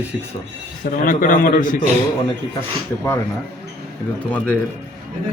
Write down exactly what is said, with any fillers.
শিখছো, অনেক কাজ করতে পারে না, কিন্তু তোমাদের